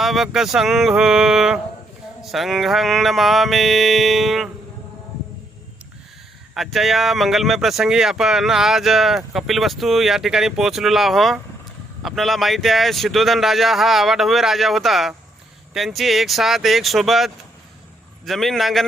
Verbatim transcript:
श्रावक संघो संघं नमामि। आजच्या या मंगलमय प्रसंगी आपण आज कपिलवस्तू या ठिकाणी पोहोचलेलो आहोत। आपल्याला माहिती आहे सिद्धोधन राजा हा आवाढव्य राजा होता। त्यांची एक साथ एक सोबत जमीन नांगरणी